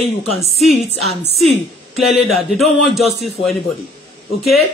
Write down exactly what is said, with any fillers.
you can see it and see clearly that they don't want justice for anybody. Okay?